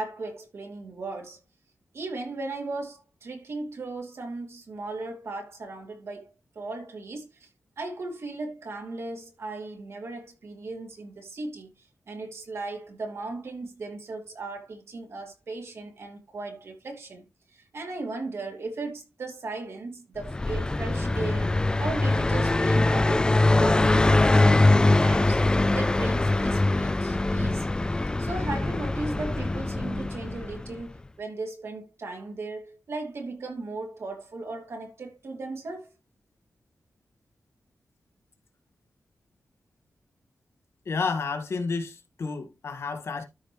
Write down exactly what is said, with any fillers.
Have to explain in words. Even when I was trekking through some smaller paths surrounded by tall trees, I could feel a calmness I never experienced in the city, and it's like the mountains themselves are teaching us patience and quiet reflection. And I wonder if it's the silence, the f- with fresh air, or maybe just being alone without noise that brings peace. peace. So, have you noticed that people seem to change a little when they spend time there, like they become more thoughtful or connected to themselves? Yeah, I have seen this too. I have fast